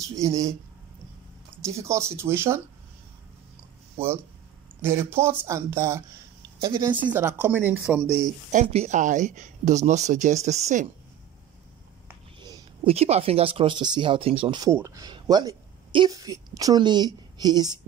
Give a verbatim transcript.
in a difficult situation? Well, the reports and the evidences that are coming in from the F B I does not suggest the same. We keep our fingers crossed to see how things unfold. Well, if truly he is